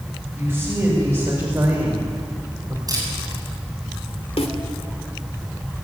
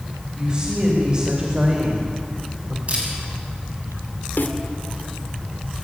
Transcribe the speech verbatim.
You see in me such as I am.